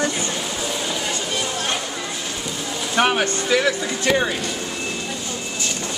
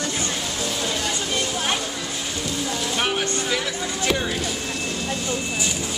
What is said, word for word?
Thomas, stay next to Terry.